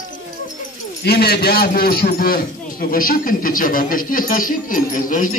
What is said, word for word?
Imediat mă șupă. O să vă și cânte ceva, că știe să și cânte, să știi.